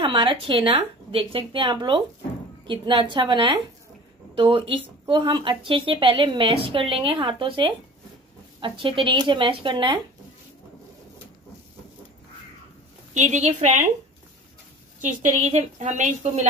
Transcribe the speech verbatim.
हमारा छेना देख सकते हैं आप लोग कितना अच्छा बना है। तो इसको हम अच्छे से पहले मैश कर लेंगे, हाथों से अच्छे तरीके से मैश करना है। ये देखिए फ्रेंड, किस तरीके से हमें इसको मिला